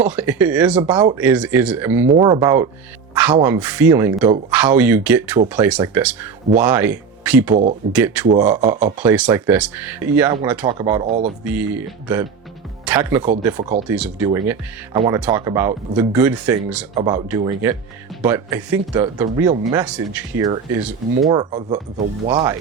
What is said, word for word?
is about is is more about how I'm feeling, though, how you get to a place like this, why people get to a, a, a place like this. Yeah, I want to talk about all of the the technical difficulties of doing it. I want to talk about the good things about doing it. But I think the, the real message here is more of the, the why.